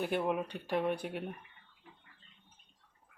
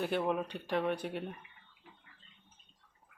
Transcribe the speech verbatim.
দেখে বলো ঠিকঠাক হয়েছে কিনা।